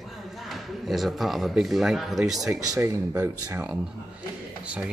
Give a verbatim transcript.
There's a part of a big lake where they used to take sailing boats out on. So